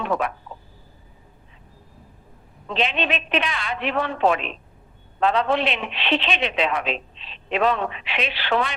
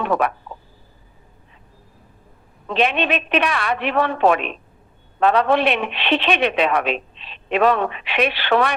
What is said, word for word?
বাক্য। জ্ঞানী ব্যক্তিরা আজীবন পড়ে। বাবা বললেন শিখে যেতে হবে এবং শেষ সময়